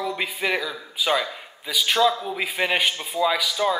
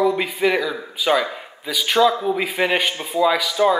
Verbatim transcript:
will be fitted, or sorry, this truck will be finished before I start.